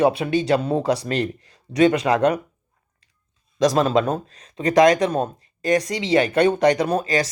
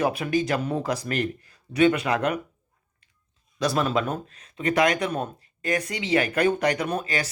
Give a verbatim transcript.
Option D Jammu Kashmir. જોઈએ પ્રશ્ન આગળ દસમા નંબરનો. તો કે તાજેતરમાં એસસીબીઆઈ કયું તાજેતરમાં એસ